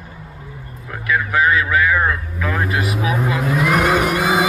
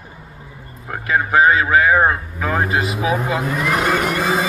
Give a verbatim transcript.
We're getting very rare, noise, small ones.